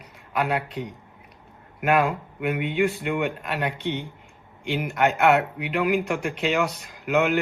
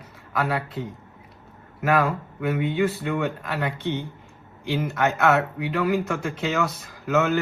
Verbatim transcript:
anarchy. Now, when we use the word anarchy in I R, we don't mean total chaos, lawlessness,